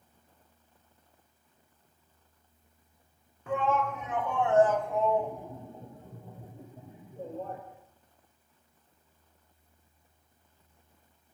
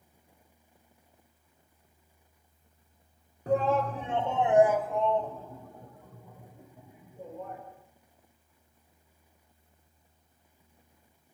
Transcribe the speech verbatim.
(no speech)